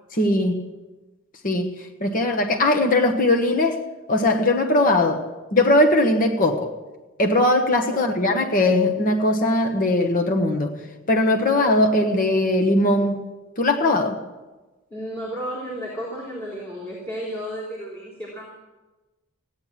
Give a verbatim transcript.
Sí, sí, pero es que de verdad que, ay, entre los pirulines, o sea, yo no he probado, yo probé el pirulín de coco, he probado el clásico de avellana, que es una cosa del otro mundo, pero no he probado el de limón. ¿Tú lo has probado? No he probado ni el de coco ni el de limón. Es que yo de pirulín siempre